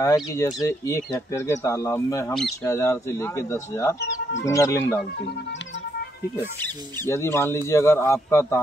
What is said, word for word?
है कि जैसे एक हेक्टेयर के तालाब में हम छः हजार से लेके दस हजार फिंगरलिंग डालते हैं, ठीक है। यदि मान लीजिए अगर आपका